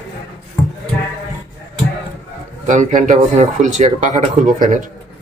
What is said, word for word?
তো আমি ফ্যানটা প্রথমে খুলছি, একটা পাখাটা খুলবো ফ্যানের।